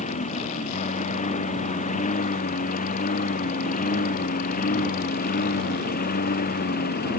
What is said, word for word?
(no speech)